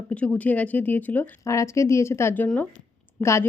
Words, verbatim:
কিছু গুছিয়ে গাছিয়ে দিয়েছিল আর আজকে দিয়েছে তার জন্য গাজর